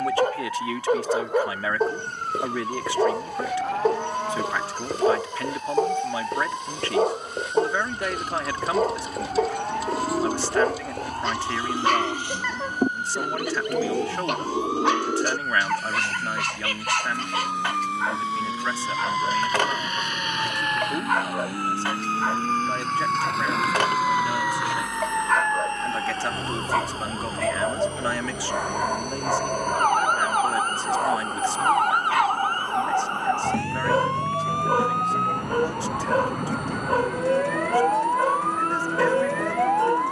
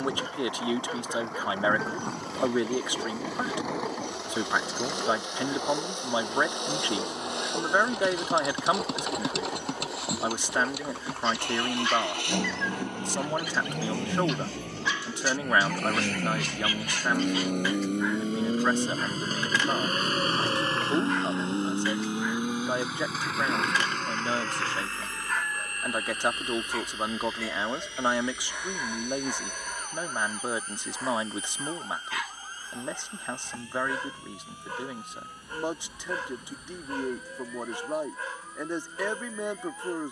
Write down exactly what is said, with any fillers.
which appear to you to be so chimerical are really extremely practical. So practical that I depend upon them for my bread and cheese. On the very day that I had come to this conclusion, I was standing at the Criterion bar, when someone tapped me on the shoulder, and turning round I recognised young Stanfield, who had been a dresser under me at the bar. "Oh, hello," I said, and I object to round because my nerves are shaking. And I get up at all sorts of ungodly hours, and I am extremely lazy. No man burdens his mind with small matters, unless he has some very good reason for doing so. Much ticket to do, and as every man prefers